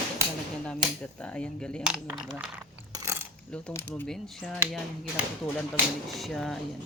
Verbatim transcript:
lalagyan namin gata. Ayan, galing ang lubra. Lutong probinsya. Ayan, hindi naputulan pag malik siya. Ayan.